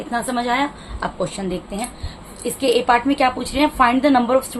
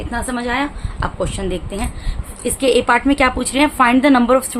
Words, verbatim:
इतना समझ आया। अब क्वेश्चन देखते हैं। इसके ए पार्ट में क्या पूछ रहे हैं, फाइंड द नंबर ऑफ